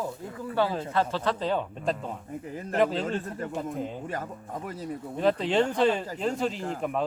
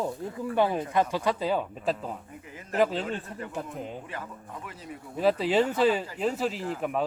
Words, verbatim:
일금방을 다 뒀었대요. 몇 달 동안. 그러니까 그래갖고 여기를 찾을 것 같아. 우리 아버, 아버님이 그 내가 또 연소, 연소리니까 막